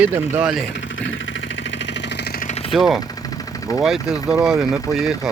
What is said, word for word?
Їдемо далі. Все, бувайте здорові, ми поїхали.